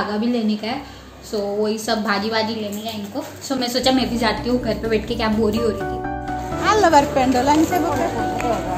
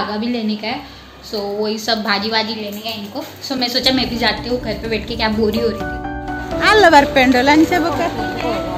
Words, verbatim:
धागा भी लेने का है। सो so, वही सब भाजी वाजी लेने का इनको। सो so, मैं सोचा मैं भी जाती हूँ घर पे बैठ के, क्या बोरी हो रही थी।